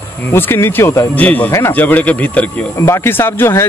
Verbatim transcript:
उसके नीचे होता है, जी, है ना, जबड़े के भीतर की ओर। बाकी साहब जो है